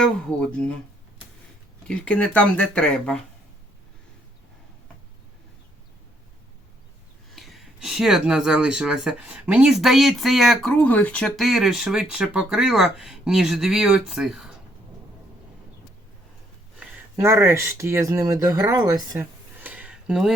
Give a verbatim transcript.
Вгодно. Тільки не там, де треба. Ще одна залишилася. Мені здається, я круглих чотири швидше покрила, ніж дві оцих. Нарешті я з ними догралася. Ну